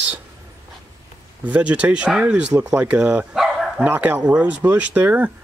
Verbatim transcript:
vegetation here. These look like a knockout rose bush there.